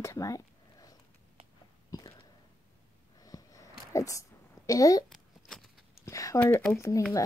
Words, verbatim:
tonight. That's it. We're opening the